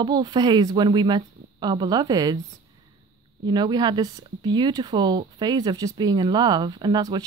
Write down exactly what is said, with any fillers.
bubble phase when we met our beloveds. You know, we had this beautiful phase of just being in love, and that's what